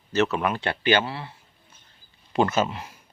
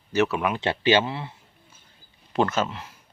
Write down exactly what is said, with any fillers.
เดี๋ยวกำลังจัดเตรียมปุ่นครับ